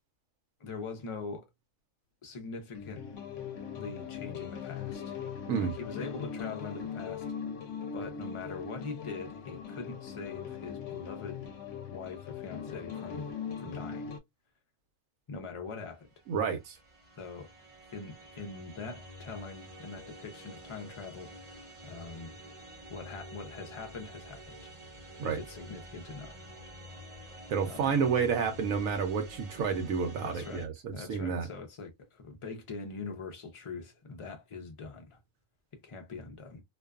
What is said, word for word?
there was no significantly changing the past. Mm. Like, he was able to travel into the past, but no matter what he did, he couldn't save his beloved wife or fiancée from, from dying, no matter what happened. Right. So in in that telling, in that depiction of time travel, um, what ha what has happened has happened. Right. It's significant enough. It'll find a way to happen no matter what you try to do about it. Right. Yes, I've That's seen right. that. So it's like a baked in universal truth. That is done. It can't be undone.